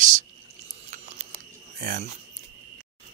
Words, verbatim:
And